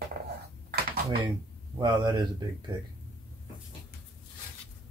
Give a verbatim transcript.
I mean, wow, that is a big pick.